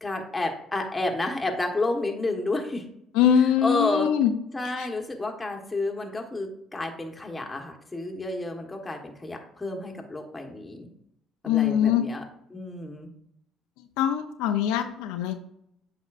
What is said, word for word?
การแอบ อะ แอบนะ แอบรักโลกนิดหนึ่ง ด้วย อืเออ ม ใช่ รู้สึกว่าการซื้อมันก็คือกลายเป็นขยะอะค่ะ ซื้อเยอะ ๆ มันก็กลายเป็นขยะเพิ่มให้กับโลกใบนี้ ออืะไรแบบเนี้ม ย อืม ต้องขออนุญาตถามเลย